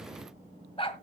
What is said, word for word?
(no speech)